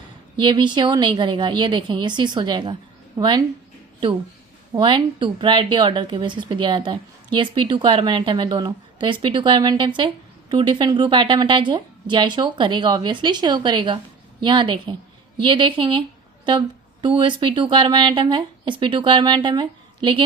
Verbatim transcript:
ये भी शो नहीं करेगा, ये देखें ये सिक्स हो जाएगा, one two one two priority order के बेसिस पे दिया जाता है। ये S P to carbon atom है दोनों, तो S P to carbon atom से to different group atom attach है, जी शो करेगा, ऑब्वियसली शो करेगा। यहाँ देखें ये देखेंगे तब to S P to carbon atom है, S P to carbon atom है, लेकिन